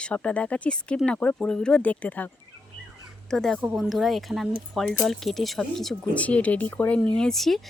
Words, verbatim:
সবটা দেখাচ্ছি, স্কিপ না করে পুরো ভিডিও দেখতে থাকো। তো দেখো বন্ধুরা, এখানে আমি ফল টল কেটে সব কিছু গুছিয়ে রেডি করে নিয়েছি।